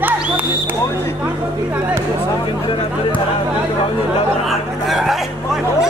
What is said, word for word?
Hey!